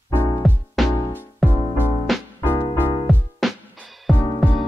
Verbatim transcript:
(no speech)